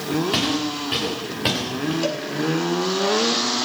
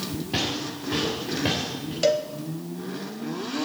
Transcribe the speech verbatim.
(no speech)